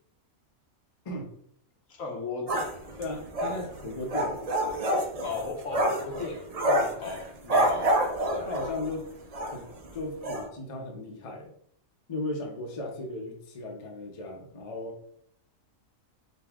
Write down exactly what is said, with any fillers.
涮锅子，对啊，它那火锅店，哦，火锅店，哦，他好像就就煮鸡汤很厉害。你有没有想过下次可以去吃看看那家？然后